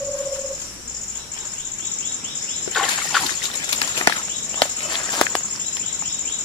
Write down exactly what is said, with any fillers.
(no speech)